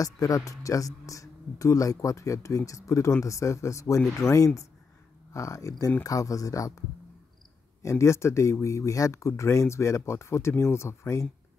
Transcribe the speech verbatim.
Just better to just do like what we are doing, just put it on the surface. When it rains, uh, it then covers it up. And yesterday we, we had good rains. We had about forty mils of rain.